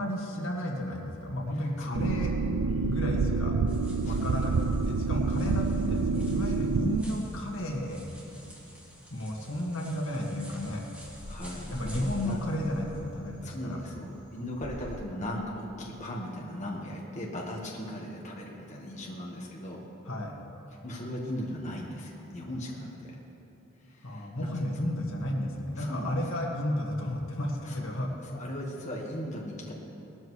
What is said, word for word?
あんまり知らないじゃないですか。まあ、本当にカレーぐらいしかわからなくて、しかもカレーだっていわゆるインドカレーもうそんなに食べないですからね。はい、やっぱ日本のカレーじゃないですか、食べる。そうなんですよ。インドカレー食べてもナンか大きいパンみたいなナンを焼いてバターチキンカレーで食べるみたいな印象なんですけど、はい、もうそれはインドにはないんですよ。日本しかなくて。ああ、もはやインドじゃないんですね。だからあれがインドだと思ってましたけど、あれは実はインドに来た